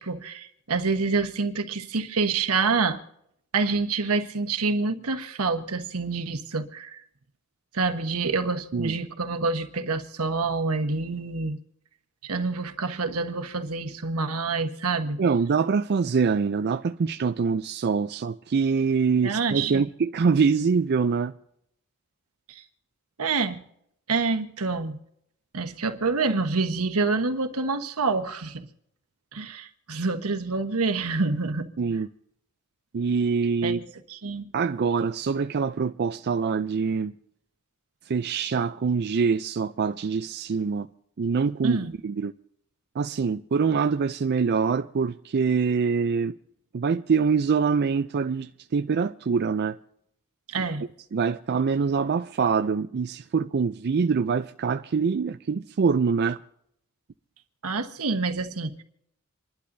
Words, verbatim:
Às vezes eu sinto que se fechar, a gente vai sentir muita falta, assim, disso, sabe? De, eu gosto Sim. de, como eu gosto de pegar sol ali, já não vou ficar, fa- já não vou fazer isso mais, sabe? Não, dá pra fazer ainda, dá pra continuar tomando sol, só que Você só acha? tem que ficar visível, né? É, é, então, esse que é o problema. Visível eu não vou tomar sol, os outros vão ver. Sim. É E isso que. agora, sobre aquela proposta lá de fechar com gesso a parte de cima e não com Hum, vidro. Assim, por um lado vai ser melhor porque vai ter um isolamento ali de temperatura, né? é, Vai ficar menos abafado. E se for com vidro, vai ficar aquele, aquele forno, né? ah, sim, mas assim.